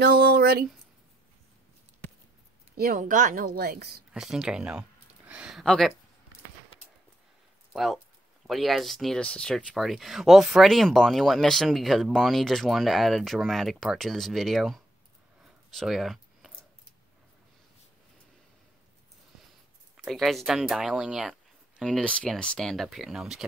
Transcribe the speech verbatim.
know already? You don't got no legs. I think I know. Okay. Well, what do you guys need as a search party? Well, Freddy and Bonnie went missing because Bonnie just wanted to add a dramatic part to this video. So, yeah. Are you guys done dialing yet? I'm going to just going to stand up here. No, I'm just kidding.